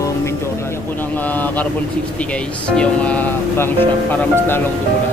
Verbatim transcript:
Medyo lagyan ko ng uh, carbon sixty guys, yung uh, crankshaft para mas lalong tumulan.